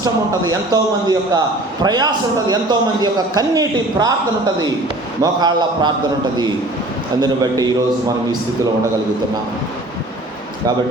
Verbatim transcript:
కష్టం ఉంటుంది, ఎంతోమంది యొక్క ప్రయాస ఉంటుంది, ఎంతోమంది యొక్క కన్నీటి ప్రార్థన ఉంటుంది, మోకాళ్ళ ప్రార్థన ఉంటుంది. అందుని బట్టి ఈరోజు మనం ఈ స్థితిలో ఉండగలుగుతున్నాం. కాబట్టి